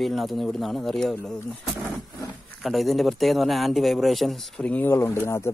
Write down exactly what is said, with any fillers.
വീലിനകത്തുനിന്ന് ഇവിടുന്നാണ്, അതറിയാമല്ലോ. അതൊന്ന് കണ്ടോ, ഇതിൻ്റെ പ്രത്യേകത എന്ന് പറഞ്ഞാൽ ആൻറ്റി വൈബ്രേഷൻ സ്പ്രിങ്ങുകളുണ്ട് ഇതിനകത്ത്.